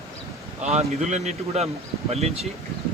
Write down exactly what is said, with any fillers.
ఆ నిధులన్నిటి కూడా మళ్లించి